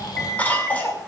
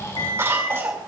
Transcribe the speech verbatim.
(no speech)